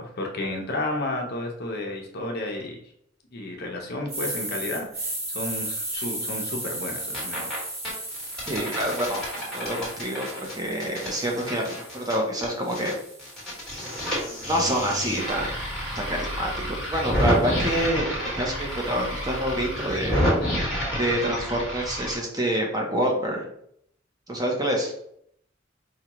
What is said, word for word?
porque en trama, todo esto de historia y, y relación, pues en calidad, son su, son súper buenas. Sí, claro, bueno, yo lo contigo, porque es cierto que los protagonistas como que no son así tan, tan carismáticos. Bueno, la verdad que casi mi protagonista favorito de, de Transformers es este Mark Wahlberg. ¿Tú sabes cuál es?